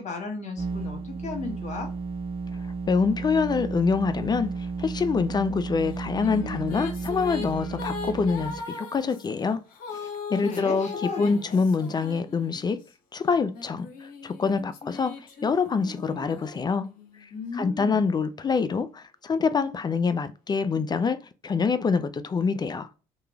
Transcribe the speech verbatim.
말하는 연습은 어떻게 하면 좋아? 외운 표현을 응용하려면 핵심 문장 구조에 다양한 단어나 상황을 넣어서 바꿔보는 연습이 효과적이에요. 예를 들어 기본 주문 문장에 음식, 추가 요청, 조건을 바꿔서 여러 방식으로 말해보세요. 간단한 음, 롤플레이로 상대방 반응에 맞게 문장을 변형해보는 것도 도움이 돼요.